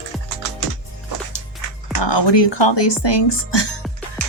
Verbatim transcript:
uh, what do you call these things?